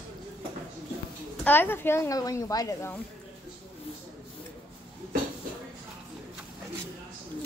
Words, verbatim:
I like the feeling of it when you bite it, though.